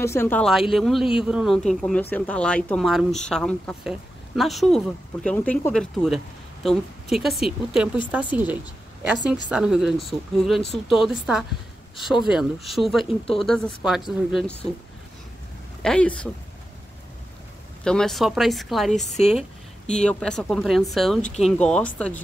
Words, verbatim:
Eu sentar lá e ler um livro, não tem como eu sentar lá e tomar um chá, um café na chuva, porque eu não tenho cobertura. Então fica assim, o tempo está assim, gente. É assim que está no Rio Grande do Sul. O Rio Grande do Sul todo está chovendo, chuva em todas as partes do Rio Grande do Sul. É isso. Então é só para esclarecer, e eu peço a compreensão de quem gosta de